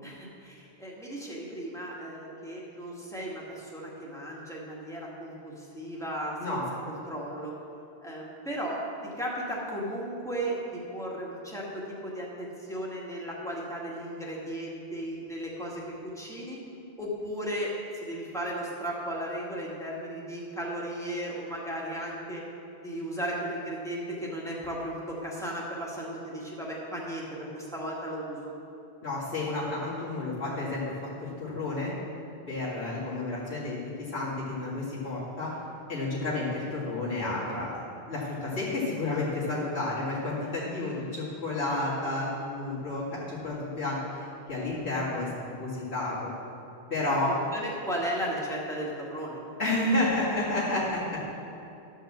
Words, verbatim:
Eh, mi dicevi prima, ehm, che non sei una persona che mangia in maniera compulsiva, senza No. controllo, ehm, però ti capita comunque di porre un certo tipo di attenzione nella qualità degli ingredienti, delle cose che cucini, oppure se devi fare lo strappo alla regola in termini di calorie o magari anche di usare quell'ingrediente che non è proprio un toccasana per la salute, dici: "Vabbè, fa niente per questa volta lo uso." No, se una una tu lo fai per esempio ho fatto il torrone per in commemorazione dei Tutti i Santi che da noi si porta e logicamente il torrone ha tra la frutta secca è sicuramente salutare, ma il quantitativo di cioccolata, burro, ca cioccolato bianco che all'interno è spropositato. Però Attenzione, qual è la ricetta del torrone?